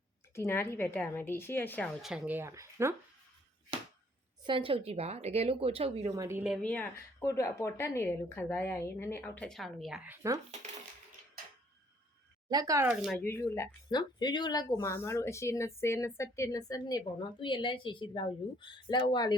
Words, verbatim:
ဒီနားဒီပဲတက်ရမယ်ဒီရှေ့ရရှာကိုခြံခဲ့ရမယ်နော်စမ်းချုပ်ကြည့်ပါတကယ်လို့ကိုချုပ်ပြီးတော့မှဒီ level ကကိုအတွက်အပေါ်တက်နေတယ်လို့ခံစားရရင်နည်းနည်းအောက်ထပ်ချလို့ရတာနော်လက်ကတော့ဒီမှာရိုးရိုးလက်နော်ရိုးရိုးလက်ကိုမှအမတို့အရှည်20 21 22ပေါ့နော်သူ့ရဲ့လက်ရှည်ရှိသလောက်ယူလက်ဝါလေး